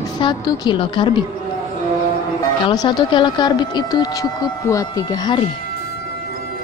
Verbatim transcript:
satu kilo karbit. Kalau satu kilo karbit itu cukup buat tiga hari.